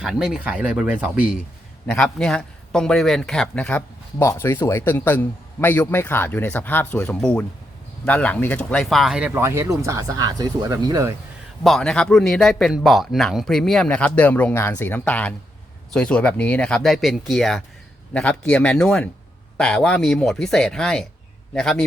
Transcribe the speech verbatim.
ขันไม่มีไขเลยบริเวณเสา B นะครับนี่ฮะตรงบริเวณแคปนะครับเบาะสวยๆตึงๆไม่ยุบไม่ขาดอยู่ในสภาพสวยสมบูรณ์ด้านหลังมีกระจกไล่ฟ้าให้เรียบร้อยเฮดรูมสะอาดสะอาดสวยๆแบบนี้เลยเบาะนะครับรุ่นนี้ได้เป็นเบาะหนังพรีเมียมนะครับเดิมโรงงานสีน้ำตาลสวยๆแบบนี้นะครับได้เป็นเกียร์นะครับเกียร์แมนนวลแต่ว่ามีโหมดพิเศษให้นะครับมี